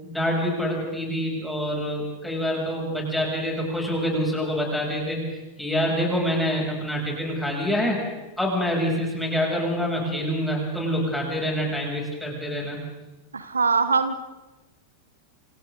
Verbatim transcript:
डाँट भी पड़ती थी और कई बार तो बच जाते थे तो खुश होकर दूसरों को बता देते कि यार देखो मैंने अपना टिफ़िन खा लिया है, अब मैं रिसेस में क्या करूँगा, मैं खेलूँगा, तुम लोग खाते रहना, टाइम वेस्ट करते रहना। हाँ हम